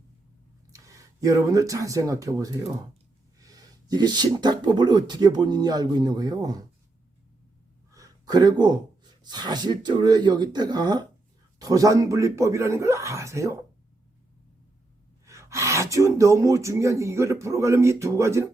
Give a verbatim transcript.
여러분들 잘 생각해 보세요. 이게 신탁법을 어떻게 본인이 알고 있는 거예요? 그리고 사실적으로 여기다가 토산분리법이라는 걸 아세요? 아주 너무 중요한, 이거를 풀어가려면 이 두 가지는